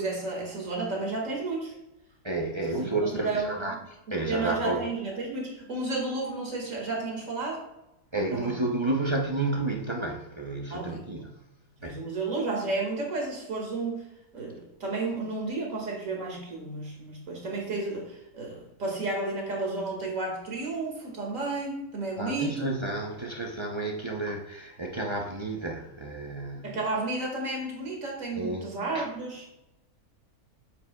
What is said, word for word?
essa, essa zona também já tens muitos. É, é, o Foro Mas para, Tradicional, é, já dá já, já, para. tens, já tens muitos. O Museu do Louvre, não sei se já, já tínhamos falado. É, o Museu do Louvre já tinha incluído também, é, isso eu Ok. tenho dito. Mas o Museu do Louvre já já é muita coisa. Se fores um. eh, Também num dia consegues ver mais que um, mas, mas depois também tens eh, passear ali naquela zona onde tem o Arco de Triunfo também, também é Ah, tens bonito. razão, tens razão, é aquele, aquela avenida. eh, Aquela avenida também é muito bonita, tem é, muitas árvores.